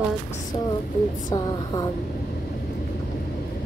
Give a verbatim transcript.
Box of saham.